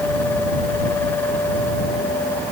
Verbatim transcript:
(no speech)